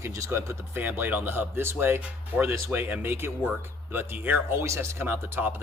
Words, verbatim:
You can just go ahead and put the fan blade on the hub this way or this way and make it work, but the air always has to come out the top of the